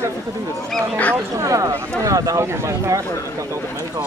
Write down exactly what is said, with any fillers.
Ja, daar hou ik mijn vader. Ik had ook een mentor.